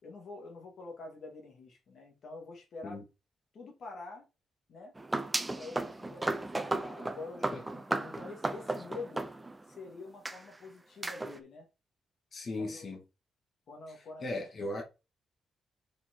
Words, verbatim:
eu não vou, eu não vou colocar a vida dele em risco, né? Então eu vou esperar hum. tudo parar, né? Então esse, esse medo seria uma forma positiva dele, né? Sim, quando, sim. Quando, quando é, eu acho.